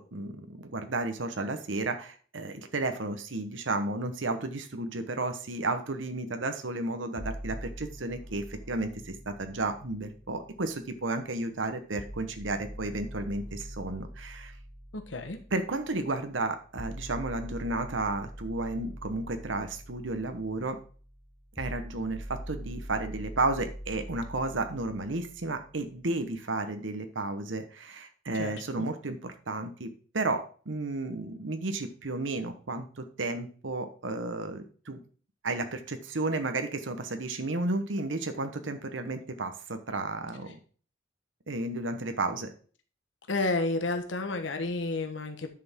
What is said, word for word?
mhmm, guardare i social la sera, ehm, il telefono sì, diciamo non si autodistrugge, però si autolimita da solo in modo da darti la percezione che effettivamente sei stata già un bel po', e questo ti può anche aiutare per conciliare poi eventualmente il sonno. Okay. Per quanto riguarda, uhm, diciamo la giornata tua in comunque tra studio e lavoro, hai ragione, il fatto di fare delle pause è una cosa normalissima e devi fare delle pause, ehm, sono Certo. molto importanti, però, mhmm, mi dici più o meno quanto tempo, uhm, tu hai la percezione magari che sono passati dieci minuti, invece quanto tempo realmente passa tra o ehm, durante le pause? Eh, in realtà magari ma anche